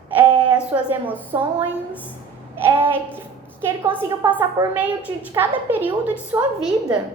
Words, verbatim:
é, as suas emoções, é, que, que ele conseguiu passar por meio de, de cada período de sua vida.